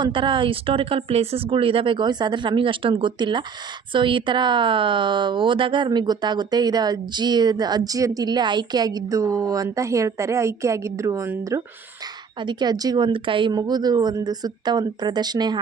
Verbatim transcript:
ಒಂಥರ ಹಿಸ್ಟಾರಿಕಲ್ ಪ್ಲೇಸಸ್ಗಳು ಇದ್ದಾವೆ ಗಾಯ್ಸ್, ಆದರೆ ನಮಗೆ ಅಷ್ಟೊಂದು ಗೊತ್ತಿಲ್ಲ. ಸೊ ಈ ಥರ ಹೋದಾಗ ನಮಗೆ ಗೊತ್ತಾಗುತ್ತೆ. ಇದು ಅಜ್ಜಿ ಅಜ್ಜಿ ಅಂತ ಇಲ್ಲೇ ಆಯ್ಕೆಯಾಗಿದ್ದು ಅಂತ ಹೇಳ್ತಾರೆ, ಆಯ್ಕೆಯಾಗಿದ್ದರು ಅಂದರು. ಅದಕ್ಕೆ ಅಜ್ಜಿಗೆ ಒಂದು ಕೈ ಮುಗಿದು ಒಂದು ಸುತ್ತ ಒಂದು ಪ್ರದರ್ಶನ